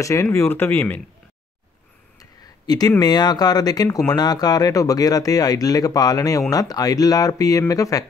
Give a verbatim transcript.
වශයෙන් විවෘත වීමෙන්. ඉතින් මේ ආකාර දෙකෙන් කුමන ආකාරයට ඔබගේ රටේ අයිඩල් එක පාලනය වුණත් අයිඩල් ආර් පී එම් එක ෆැක්ටරි